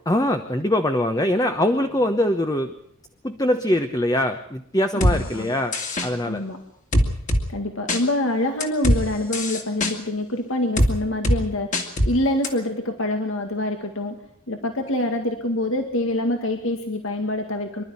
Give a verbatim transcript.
ஆ கண்டிப்பா பண்ணுவாங்க. ஏன்னா, அவங்களுக்கும் வந்து அது ஒரு புத்துணர்ச்சி இருக்கு இல்லையா? வித்தியாசமா இருக்கு இல்லையா? அதனால. ஆமா. கண்டிப்பா. ரொம்ப அழகான உங்களோட அனுபவங்கள பகிர்ந்துக்கிட்டீங்க. குறிப்பா நீங்க சொன்ன மாதிரி அந்த இல்லன்னு சொல்றதுக்கு பழகணும். அதுவா இருக்கட்டும். இல்ல பக்கத்துல யாராவது இருக்கும்போது தேவையில்லாம கைபேசி பயன்பாட தவிர்க்கணும்.